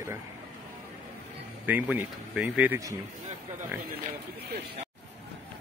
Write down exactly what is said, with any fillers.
Bem bonito, bem verdinho.